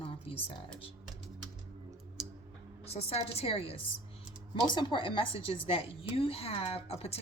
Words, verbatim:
on for you, Sag. So Sagittarius, most important message is that you have a particular